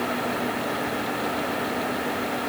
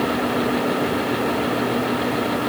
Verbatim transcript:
(no speech)